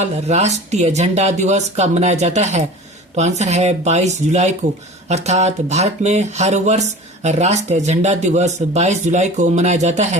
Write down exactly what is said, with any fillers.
राष्ट्रीय झंडा दिवस कब मनाया जाता है? तो आंसर है बाईस जुलाई को। अर्थात भारत में हर वर्ष राष्ट्रीय झंडा दिवस बाईस जुलाई को मनाया जाता है।